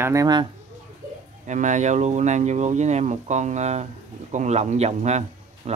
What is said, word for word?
Anh em ha, em uh, giao lưu nay giao lưu với anh em một con uh, con lọng vòng ha.